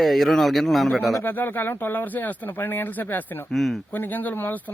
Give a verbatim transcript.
ఇరవై నాలుగు గంటలు నానబెట్టాలి. పెద్దవాళ్ళ కాలం ట్వెల్వ్ అవర్స్ వేస్తున్నాం, పన్నెండు గంటల సేపు వేస్తున్నాం. కొన్ని గింజలు మొలుస్తున్నాయి.